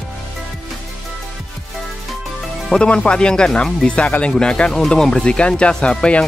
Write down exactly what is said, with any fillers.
Untuk manfaat yang keenam, bisa kalian gunakan untuk membersihkan cas H P yang